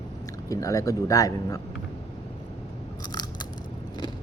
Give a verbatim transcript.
กินอะไรก็อยู่ได้เป็นเนาะ